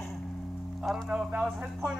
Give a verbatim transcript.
I don't know if that was his point